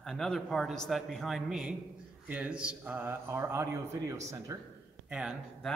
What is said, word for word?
Another part is that behind me is uh, our audio video center, and that